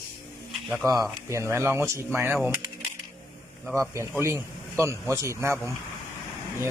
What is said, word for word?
แล้วก็เปลี่ยนแหวนรองหัวฉีดใหม่นะครับผมแล้วก็เปลี่ยนโอลิงต้นหัวฉีดนะครับผม